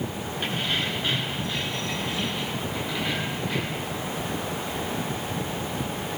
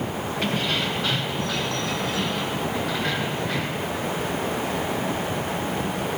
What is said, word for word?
(no speech)